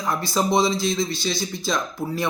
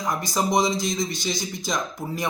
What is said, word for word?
അഭിസംബോധന ചെയ്ത് വിശേഷിപ്പിച്ച പുണ്യ